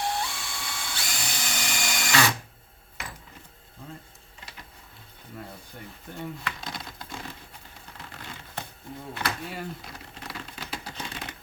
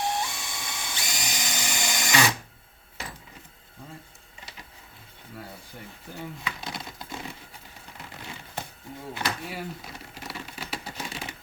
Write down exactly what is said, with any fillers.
Alright. Now same thing. Move it in.